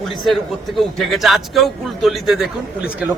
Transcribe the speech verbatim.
পুলিশের উপর থেকে উঠে গেছে। আজকেও কুলতলিতে দেখুন পুলিশকে